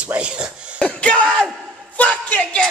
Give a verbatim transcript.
way. Come on! Fuck you, get